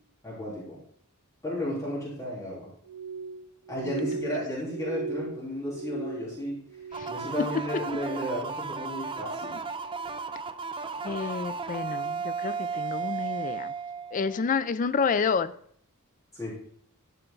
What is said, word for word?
acuático. Pero le gusta mucho estar en el agua. Ah, ya ni siquiera, ya ni siquiera le estoy respondiendo sí o no. Yo sí, yo sí también le, le, le da respuesta muy fácil. Eh, bueno, yo creo que tengo una idea. Es una, es un roedor. Sí.